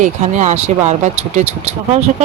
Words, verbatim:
এখানে আসে বারবার ছুটে ছুটে। সকাল সকাল